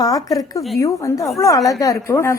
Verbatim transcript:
பார்க்கறதுக்கு வியூ வந்து அவ்வளோ அழகா இருக்கும்.